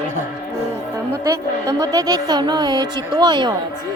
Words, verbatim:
等不得，等不得得看了去躲哟。